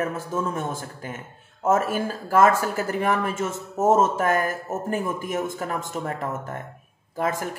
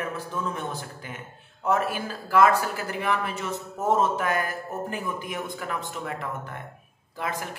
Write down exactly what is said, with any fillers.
Epidermis दोनों में हो सकते हैं। और इन गार्ड सेल के दरमियान में जो स्पोर होता है, ओपनिंग होती है, उसका नाम स्टोमेटा होता है। Guard cell